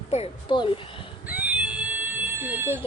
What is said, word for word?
Purple.